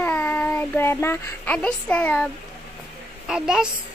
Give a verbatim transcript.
Uh, Grandma, and this little, and this